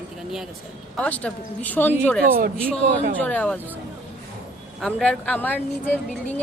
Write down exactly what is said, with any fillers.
থেকে নিয়ে গেছে আওয়াজটা ভীষণ জোরে ভীষণ জোরে আওয়াজ। আমরা আমার নিজের বিল্ডিং